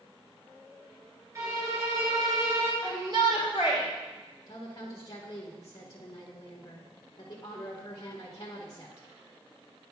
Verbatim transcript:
I'm not afraid! Tell the Countess Jacqueline, he said to the Knight of the Emperor, that the honor of her hand I cannot accept.